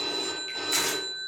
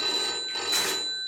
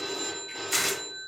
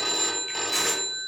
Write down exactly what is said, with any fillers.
(no speech)